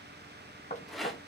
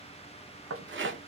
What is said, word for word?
(no speech)